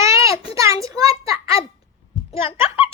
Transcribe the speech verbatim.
구두 안 신고 왔다. 아, 야 깜빡.